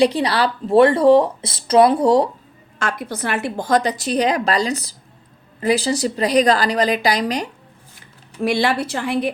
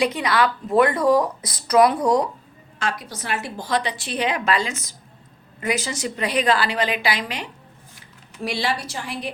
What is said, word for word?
लेकिन आप बोल्ड हो, स्ट्रॉन्ग हो, आपकी पर्सनालिटी बहुत अच्छी है, बैलेंस रिलेशनशिप रहेगा आने वाले टाइम में, मिलना भी चाहेंगे